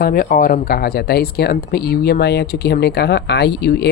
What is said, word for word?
हमें ऑरम कहा जाता है। इसके अंत में यू एम आया, चूँकि हमने कहा आई यू ए